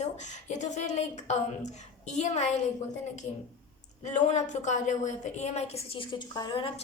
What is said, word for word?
हो, या तो फिर like E M I like बोलते हैं ना कि लोन आप चुका रहे हो या फिर ई एम आई किसी चीज़ के चुका रहे हो और आप